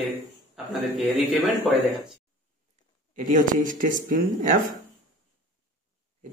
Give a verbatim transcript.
আপনাদেরকে রিপেমেন্ট করে দেখাচ্ছি। এটি হচ্ছে স্টেজ পিন অ্যাপ।